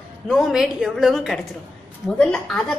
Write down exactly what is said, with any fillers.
No mat எவ்வளவும் கிடைச்சிரும். முதல்ல அதை